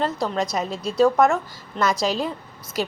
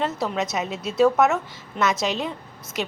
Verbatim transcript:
তোমরা চাইলে দিতেও পারো, না চাইলে স্কিপ